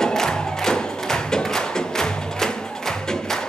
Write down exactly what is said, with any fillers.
(no speech)